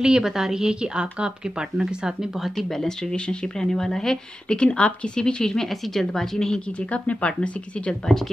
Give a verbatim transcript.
ये बता रही है कि आपका आपके पार्टनर के साथ में बहुत ही बैलेंस्ड रिलेशनशिप रहने वाला है, लेकिन आप किसी भी चीज़ में ऐसी जल्दबाजी नहीं कीजिएगा। अपने पार्टनर से किसी जल्दबाजी के